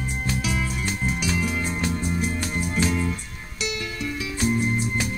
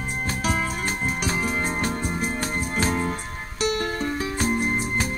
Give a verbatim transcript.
(no speech)